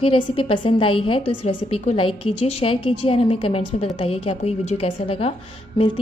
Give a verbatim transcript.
ये रेसिपी पसंद आई है तो इस रेसिपी को लाइक कीजिए, शेयर कीजिए और हमें कमेंट्स में बताइए कि आपको ये वीडियो कैसा लगा। मिलती